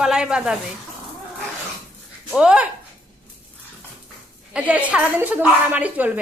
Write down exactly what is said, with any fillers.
গলায় বাঁধাবে। ও সারাদিন শুধু মারামারি চলবে।